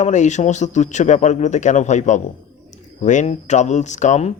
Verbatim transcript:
আমরা এই সমস্ত তুচ্ছ ব্যাপারগুলোতে কেন ভয় পাবো? When troubles come,